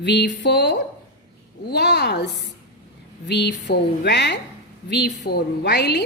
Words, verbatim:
V for vase. V for van. V for violin.